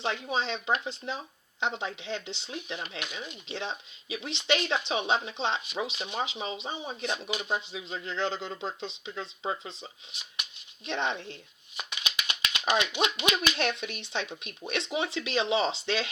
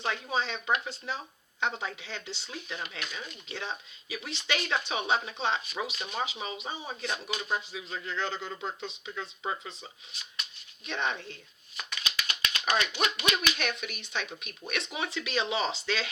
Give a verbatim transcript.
like, you want to have breakfast? No. I would like to have this sleep that I'm having. I didn't get up. We stayed up till eleven o'clock roasting marshmallows. I don't want to get up and go to breakfast. He was like, you got to go to breakfast because breakfast. Get out of here. All right, what, what do we have for these type of people? It's going to be a loss. There